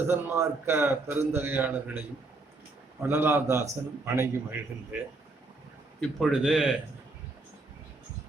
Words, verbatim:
சன்மார்க்க பெருந்தகையாளர்களையும் வள்ளலார் தாசன் வணங்கி மகிழ்கின்றேன். இப்பொழுது